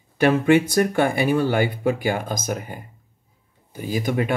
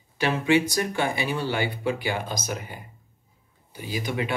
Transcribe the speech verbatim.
Temperature का animal life पर क्या असर है? तो ये तो बेटा